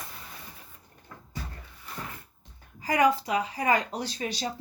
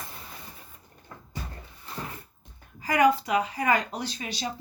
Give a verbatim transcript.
Her hafta, her ay alışveriş yapmak